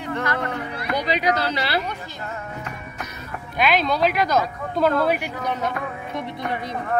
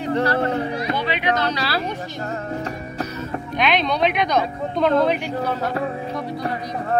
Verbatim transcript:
মোবাইলটা দাও না, এই মোবাইলটা দাও, তোমার মোবাইলটা দাও না, ছবি তোলার